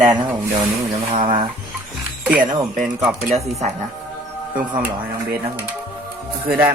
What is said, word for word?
แดนนะผมเดี๋ยววันนี้ผมจะมาพามาเปลี่ยนนะผมเป็นกรอบเป็นเลือดสีใสนะเพิ่มความหล่อให้น้องเบสนะผมก็คือได้